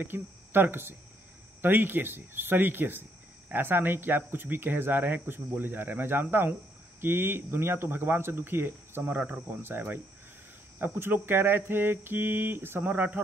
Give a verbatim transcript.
लेकिन तर्क से, तरीके से, सलीके से। ऐसा नहीं कि आप कुछ भी कहे जा रहे हैं, कुछ भी बोले जा रहे हैं। मैं जानता हूं कि दुनिया तो भगवान से दुखी है। समर राठौर कौन सा है भाई? अब कुछ लोग कह रहे थे कि समर राठौर